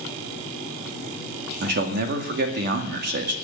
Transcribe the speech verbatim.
I shall never forget the honor, says